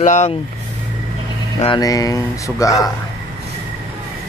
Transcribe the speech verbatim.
lang nganing suga.